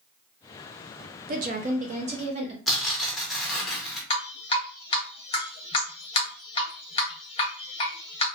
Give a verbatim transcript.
The dragon began to give an